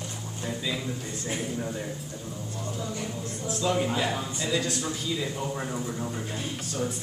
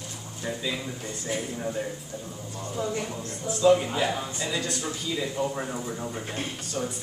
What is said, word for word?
their thing that they say, you know, their, I don't know, slogan, slogan, yeah, and they just repeat it over and over and over again. So it's